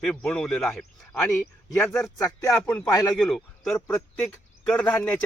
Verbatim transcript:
हे बनवलेलं आहे। आणि या जर चकत्या आपण पाहायला गेलो तर प्रत्येक कडधान्याच्या